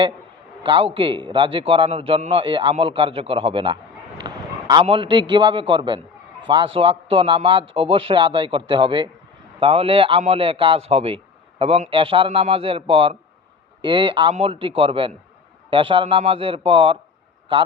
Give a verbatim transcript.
কাউকে রাজি করানোর জন্য এই আমল কার্যকর হবে না। আমলটি কিভাবে করবেন? পাঁচ ওয়াক্ত নামাজ অবশ্যই আদায় করতে হবে, তাহলে আমলে কাজ হবে। এবং এশার নামাজের পর এই আমলটি করবেন। এশার নামাজের পর